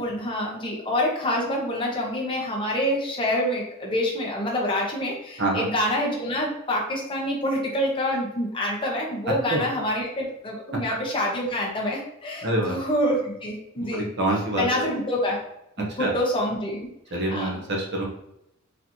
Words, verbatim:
और हाँ जी, और एक ख़ास बात बोलना चाहूँगी मैं हमारे शहर में, देश में मतलब राज्य में हाँ, एक हाँ। गाना है जो ना पाकिस्तानी पॉलिटिकल का एंथम है, वो गाना अच्छा। हमारे यहाँ पे अ, यहाँ पे शादियों का एंथम है। अरे वाह! तो जी, जी, बड़ी कमाल की बात है। बेनाज़िर भुट्टो का, अच्छा, भुट्टो सॉन्ग जी, चलिए मैं हाँ। सर्च करूँ।